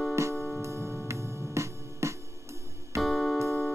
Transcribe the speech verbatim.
(no speech)